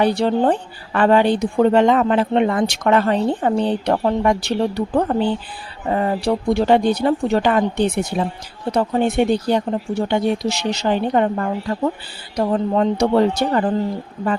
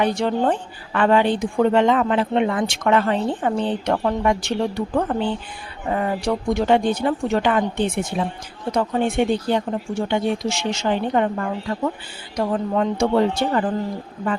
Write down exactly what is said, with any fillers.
তাই জন্যই আবার এই দুপুরবেলা আমার এখনও লাঞ্চ করা হয়নি। আমি এই তখন বাজছিল দুটো, আমি যে পুজোটা দিয়েছিলাম পুজোটা আনতে এসেছিলাম, তো তখন এসে দেখি এখনও পুজোটা যেহেতু শেষ হয়নি, কারণ বারণ ঠাকুর তখন মন্ত্র বলছে, কারণ